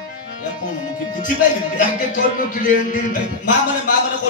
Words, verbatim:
Ya pun mungkin buci lagi. Yang ke tolong tulen di. Mama mana mama